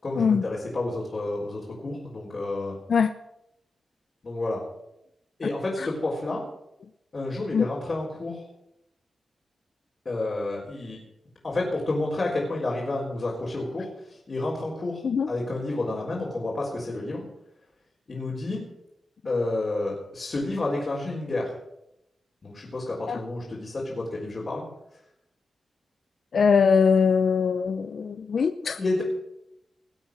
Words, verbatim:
Comme je Mmh. m'intéressais pas aux autres, heu, aux autres cours, donc heu Ouais. donc voilà. Et en fait, ce prof-là, un jour, il est Mmh. rentré en cours heu, il en fait, pour te montrer à quel point il arrivait à nous accrocher au cours, il rentre en Mmh cours mh. avec un livre dans la main, donc on voit pas ce que c'est le livre. Il nous dit, heu: «Ce livre a déclenché une guerre». Donc je suppose qu'à partir du Ah. moment où je te dis ça, tu vois de quel livre je parle? Heu, oui. Il est